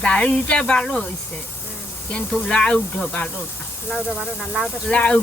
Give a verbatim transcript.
ডাইলটা ভালো হয়েছে কিন্তু লাউটা ভালো না লাউটা ভালো না লাউটা লাউ